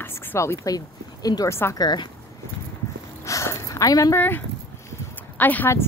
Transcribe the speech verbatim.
masks while we played indoor soccer. I remember I had